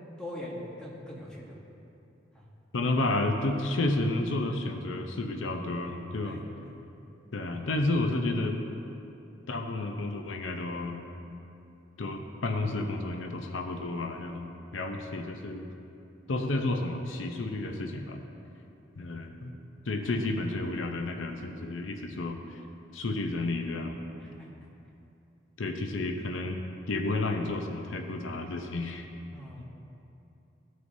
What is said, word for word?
多元、更更有趣的。可能吧，这确实能做的选择是比较多，对吧？对啊，但是我是觉得大部分的工作不应该都都办公室的工作应该都差不多吧，就了不起就是都是在做什么洗数据的事情吧。呃，最最基本最无聊的那个是就是一直做数据整理这样。对，其实也可能也不会让你做什么太复杂的事情。